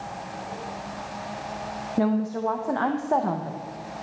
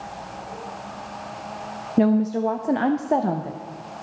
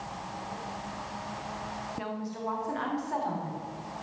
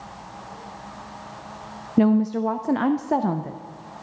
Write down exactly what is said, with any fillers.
No, Mister Watson, I'm set on this.